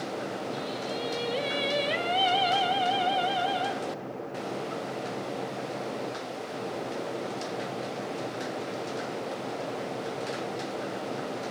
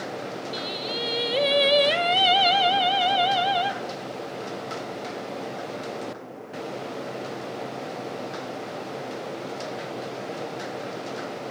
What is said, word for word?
(no speech)